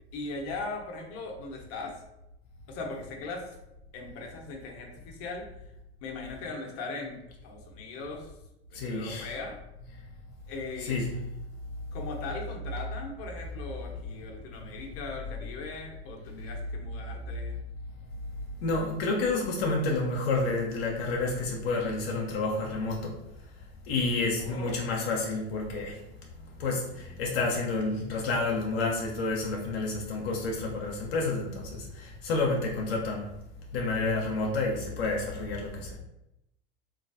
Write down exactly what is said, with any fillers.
Y allá, por ejemplo, donde estás, o sea, porque sé que las empresas de inteligencia artificial, me imagino que deben estar en Estados Unidos, sí. Europea, eh, sí. Como tal, contratan, por ejemplo, aquí en Latinoamérica, el Caribe, o tendrías que mudarte. No, creo que es justamente lo mejor de, de la carrera, es que se puede realizar un trabajo remoto y es mucho más fácil porque pues estar haciendo el traslado, el mudarse y todo eso al final es hasta un costo extra para las empresas, entonces solamente contratan de manera remota y se puede desarrollar lo que sea.